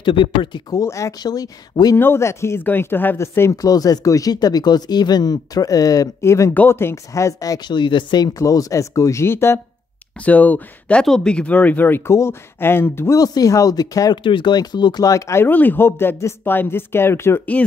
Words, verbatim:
to be pretty cool actually. We know that he is going to have the same clothes as Gogeta, because even uh, even Gotenks has actually the same clothes as Gogeta. So that will be very, very cool, and we will see how the character is going to look like. I really hope that this time this character is